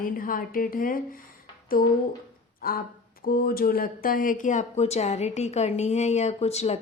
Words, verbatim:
kind hearted है तो आपको जो लगता है कि आपको चैरिटी करनी है या कुछ लग